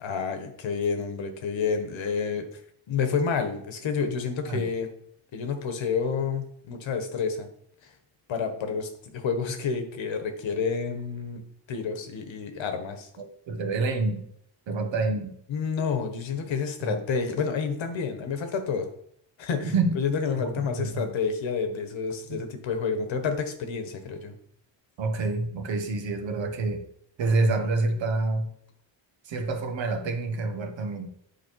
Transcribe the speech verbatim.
Ah, qué bien, hombre, qué bien. Eh, me fue mal. Es que yo, yo siento Ah, que, que yo no poseo mucha destreza para, para los juegos que, que requieren tiros y, y armas. pues te el aim, te falta aim. No, yo siento que es estrategia. Bueno, ahí también, a mí me falta todo. Pero yo siento que me falta más estrategia de, de esos, de ese tipo de juegos. No tengo tanta experiencia, creo yo. Ok, ok, sí, sí, es verdad que, que se desarrolla cierta, cierta forma de la técnica de jugar también.